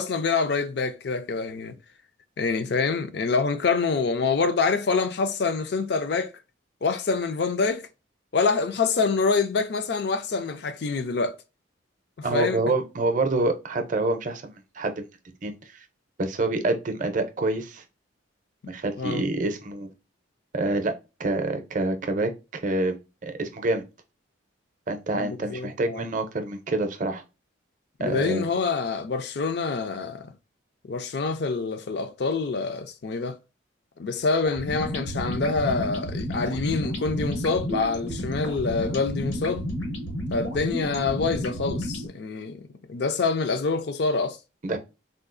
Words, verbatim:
اصلا بيلعب رايت باك كده كده يعني. يعني فاهم يعني، لو هنقارنه ما هو برضه عارف، ولا محصل انه سنتر باك واحسن من فان دايك، ولا محصل انه رايت باك مثلا واحسن من حكيمي دلوقتي. هو فاهم. هو هو برضه حتى لو هو مش احسن من حد من الاتنين، بس هو بيقدم اداء كويس اه مخلي اسمه. آه لا ك ك كباك آه اسمه جامد. فانت انت مش بالظبط. محتاج منه اكتر من كده بصراحة. بدليل ان آه هو برشلونة برشلونة في ال... في الابطال آه، اسمه ايه ده، بسبب ان هي ما كانش عندها على اليمين كوندي مصاب، على الشمال آه، بالدي مصاب، فالدنيا بايظة خالص يعني. ده سبب من اسباب الخسارة اصلا. ده